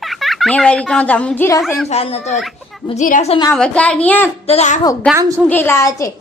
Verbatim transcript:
मैं वाली चौथा मुझी रसे स्वाद न तो मुझी रसे में वगाड़िया तो आखो गाम सूंघेला छे।